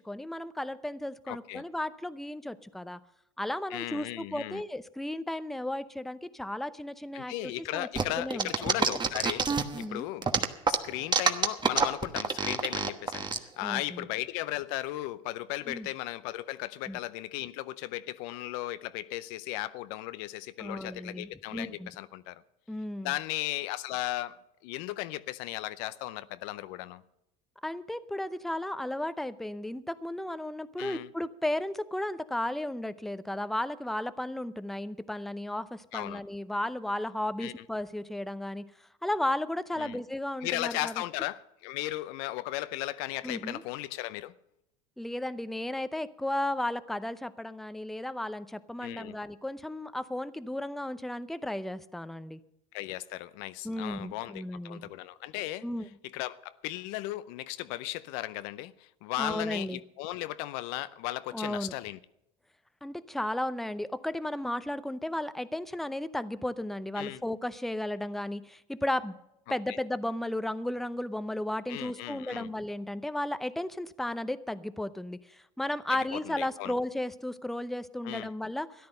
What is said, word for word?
కొని మనం colour pencils okay. కొనుక్కొని వాటిలో గీయించొచ్చు కదా! అలా మనం హ్మ్. చూస్తూ హ్మ్. పోతే హ్మ్. స్క్రీన్ టైమ్‌ని అవాయిడ్ చేయడానికి చాలా చిన్న చిన్న అంటే యాక్టివిటీస్ ఇక్కడ, మనం ఇక్కడ, చేస్తూనే ఇక్కడ ఉంటాం. చూడండి ఒకసారి. ఇప్పుడు హ్మ్. స్క్రీన్ టైము మనం అనుకుంటాం స్క్రీన్ టైమ్ అని చెప్పేసని. ఆ! ఇప్పుడు హుహు. బయటికి ఎవరెళ్తారు? పది రూపాయలు హ్మ్. పెడితే మనం పది రూపాయలు ఖర్చు హ్మ్. పెట్టాలా దీనికి? ఇంట్లో కూర్చోబెట్టి ఫోన్‌లో ఇట్లా పెట్టేసేసి యాప్ ఒకటి డౌన్‌లోడ్ చేసేసి పిల్లోడి చేత ఇట్లా అవునండి. గీపిద్దాంలే అని హ్మ్. చెప్పేసి అనుకుంటారు. హ్మ్. దాన్ని అసలా ఎందుకని చెప్పేసని అలాగ చేస్తా ఉన్నారు పెద్దలందరూ గూడాను? అంటే ఇప్పుడది చాలా అలవాటయిపోయింది. ఇంతకుముందు మనం ఉన్నప్పుడు హ్మ్. ఇప్పుడు పేరెంట్స్‌కి కూడా అంత ఖాళీ ఉండట్లేదు కదా! వాళ్ళకి వాళ్ళ పనులుంటున్నాయి. ఇంటి పనులని, ఆఫీస్ అవును. పనులని, వాళ్ళు వాళ్ళ హాబీస్‌ని హ్మ్. పర్స్యూ చేయడం గాని, అలా వాళ్ళు కూడా చాలా హ్మ్. బిజీగా మీరలా ఉంటున్నారు చేస్తా కాబట్టి ఉంటారా? మీరు మే ఒకవేళ పిల్లలకి కానీ అట్లా హుహు. ఎప్పుడైనా ఫోన్‌లిచ్చారా మీరు? లేదండి. నేనైతే ఎక్కువ వాళ్ళకి కథలు చెప్పడం గాని, లేదా వాళ్ళని చెప్పమండం హ్మ్. గాని, కొంచెం ఆ ఫోన్‌కి దూరంగా ఉంచడానికే ట్రై చేస్తానండి. ట్రై జేస్తారు. నైస్. ఆ! హ్మ్. బావుంది మొత్తం అవునండి. అంతా కూడాను. అంటే హ్మ్. ఇక్కడ పిల్లలు నెక్స్ట్ భవిష్యత్తు తరం గదండీ! వాళ్ళని అవునండి. ఈ ఫోన్‌లివ్వటం వల్ల వాళ్ళకొచ్చే అవును. నష్టాలేంటి? అంటే చాలా ఉన్నాయండి. ఒకటి మనం మాట్లాడుకుంటే వాళ్ళ అటెన్షన్ అనేది తగ్గిపోతుందండి. వాళ్ళు హ్మ్. ఫోకస్ చేయగలగడం గాని, ఇప్పుడు ఆ పెద్ద ఓకే. పెద్ద బొమ్మలు, రంగులు రంగుల బొమ్మలు వాటిని హ్మ్. చూస్తూ హ్మ్. ఉండడం హ్మ్. వల్ల ఏంటంటే, వాళ్ళ అటెన్షన్ స్పాన్ అనేది తగ్గిపోతుంది. మనం ఆ రీల్స్ తగ్గిపోతుంది. అలా అవును. స్క్రోల్ చేస్తూ, స్క్రోల్ చేస్తూ హ్మ్. ఉండడం వల్ల